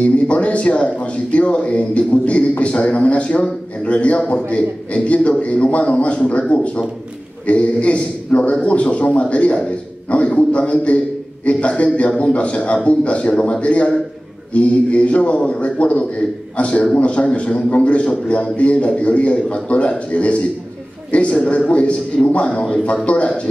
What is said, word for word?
Y mi ponencia consistió en discutir esa denominación, en realidad porque entiendo que el humano no es un recurso, eh, es, los recursos son materiales, ¿no? Y justamente esta gente apunta hacia, apunta hacia lo material, y eh, yo recuerdo que hace algunos años en un congreso planteé la teoría del factor H, es decir, es el, es el humano, el factor H,